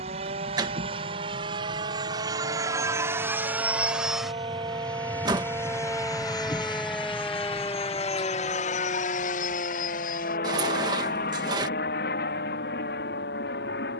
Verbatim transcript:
(no speech)